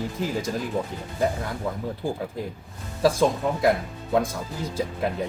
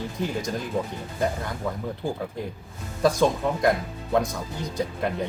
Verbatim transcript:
ที่ Legendary War Game และร้าน Warhammer ทั่วประเทศจัดส่งพร้อมกันวันเสาร์ที่ยี่สิบเจ็ดกันยายน